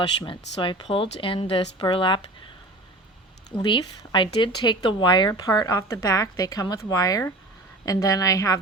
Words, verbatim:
embellishment. So I pulled in this burlap leaf. I did take the wire part off the back. They come with wire. And then I have